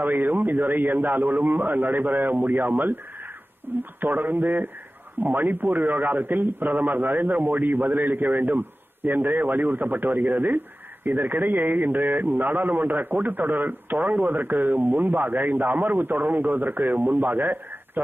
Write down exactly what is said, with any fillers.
அவையிலும் இதுவரை எந்த அலுவலும் நடைபெற முடியாமல் தொடர்ந்து மணிப்பூர் விவகாரத்தில் பிரதமர் நரேந்திர மோடி பதிலளிக்க வேண்டும் என்றே வலியுறுத்தப்பட்டு வருகிறது. இதற்கிடையே இன்று நாடாளுமன்ற கூட்டத்தொடர் தொடங்குவதற்கு முன்பாக இந்த அமர்வு தொடங்குவதற்கு முன்பாக